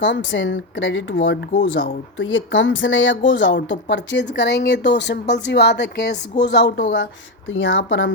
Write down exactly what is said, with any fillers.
Comes in, credit what goes out. तो ये comes in है या गोज़ आउट, तो परचेज करेंगे तो सिंपल सी बात है कैश गोज़ आउट होगा। तो यहाँ पर हम